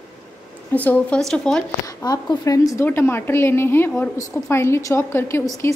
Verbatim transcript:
so first of all आपको friends दो टमाटर लेने हैं और उसको फाइनली चॉप करके उसकी